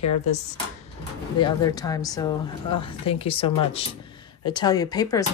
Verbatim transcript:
care of this the other time. So oh, thank you so much. I tell you, paper is